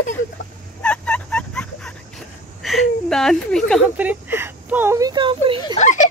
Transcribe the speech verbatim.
दांत भी कांप रहे, पाँव भी कांप रहे।